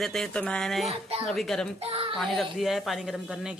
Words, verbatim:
देते हैं। तो मैंने अभी गर्म पानी रख दिया है, पानी गर्म करने